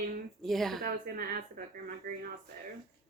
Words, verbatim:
Yeah. Because I was going to ask about Grandma Green also.